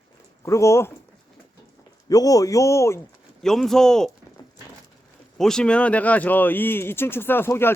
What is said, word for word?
그리고 요거 요 염소 보시면은 내가 저 이 이 층 축사 소개할